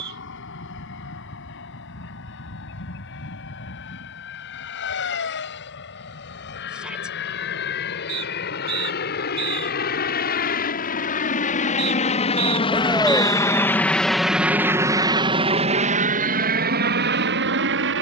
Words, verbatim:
(no speech)